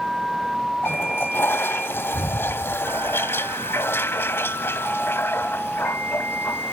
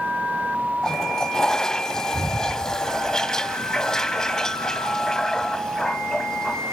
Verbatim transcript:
(no speech)